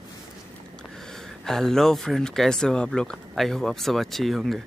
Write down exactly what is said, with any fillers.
Hello friends, कैसे हो आप लोग? आई होप आप सब अच्छे ही होंगे।